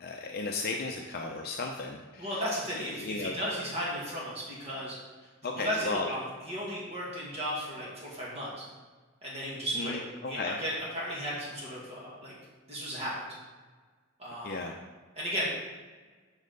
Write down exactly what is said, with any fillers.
uh, in a savings account or something. Well, that's the thing. If, if You he know, does, he's hiding it from us because, well, okay, that's the other well, problem. He only worked in jobs for like four or five months, and then he would just mm, quit. You know, okay, again, apparently he had some sort of uh, like this was a habit. Um, yeah, and again,